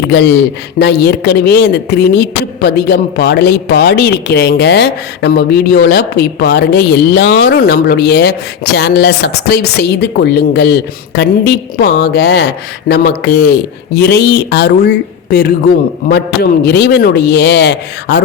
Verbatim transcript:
நான் ஏற்கனவே அந்த திருநீற்று பதிகம் பாடலை பாடியிருக்கிறேங்க. நம்ம வீடியோவில் போய் பாருங்கள். எல்லாரும் நம்மளுடைய சேனலை சப்ஸ்கிரைப் செய்து கொள்ளுங்கள். கண்டிப்பாக நமக்கு இறை அருள் பெருகும் மற்றும் இறைவனுடைய அருள்